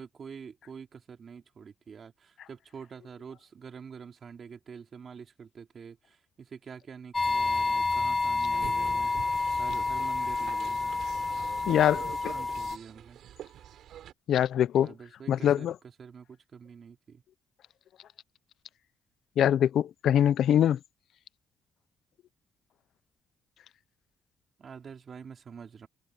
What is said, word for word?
कोई कोई कसर नहीं छोड़ी थी यार। जब छोटा था रोज गरम गरम सांडे के तेल से मालिश करते थे। इसे क्या क्या नहीं खिलाया है, कहाँ कहाँ नहीं ले गए हैं, हर हर मंदिर ले गए हैं, यार कोई कसर नहीं छोड़ी है हमने। यार देखो, यार बस वही कसर मतलब कसर में कुछ कमी नहीं थी। यार देखो, कहीं ना कहीं ना, आदर्श भाई मैं समझ रहा हूँ।